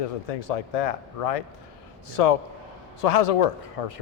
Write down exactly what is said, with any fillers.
and things like that, right? Yeah. So, so how does it work, Arthur?